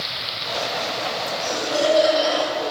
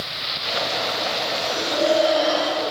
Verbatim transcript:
(no speech)